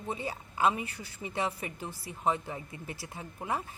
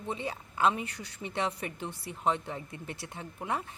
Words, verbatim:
বলি, আমি সুস্মিতা ফেরদৌসি হয়তো একদিন বেঁচে থাকবো না।